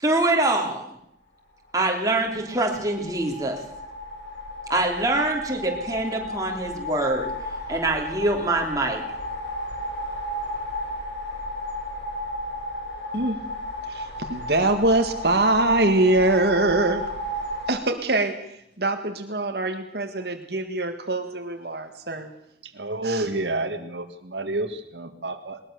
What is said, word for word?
Through it all, I learned to trust in Jesus. I learned to depend upon his word, and I yield my mic. That was fire. Okay, Doctor Jerron, are you present to give your closing remarks, sir? Oh, yeah, I didn't know if somebody else was going to pop up.